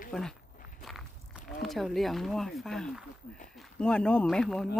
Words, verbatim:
คนน่ะเจ้าเลี้ยงงัวฟ้างัวนมไหมงัว